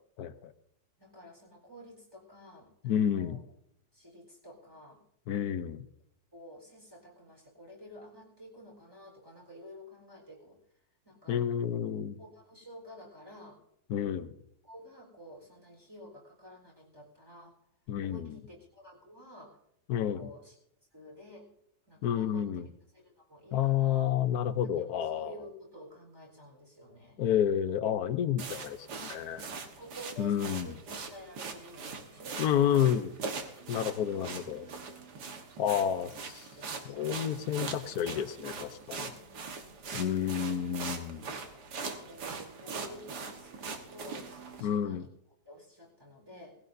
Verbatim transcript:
はいはい。だからその公立とか、あうん。の、私立とかうん。を切磋琢磨してこうレベル上がっていくのかなとか、なんかいろいろ考えてこう、なんうかん。工場の消化だから、うん。ここがこうそんなに費用がかからないんだったら、うん。思い切って中学はうん。こう私立でなんうか頑張ってん。させるのもいいかな。ああ、なるほなんかやっぱそういうど。ことを考えちゃうんですよね。ああ、ええ、ああ、いいんじゃないですかね。高校うでそのん。答えられる仕う事がある。ん。うん。なるほど、なるほど。ああ、そういう選択肢はいいですね、確かに。うーん。そういうことを考えてるんですけど、うん。社会っておっしゃったので、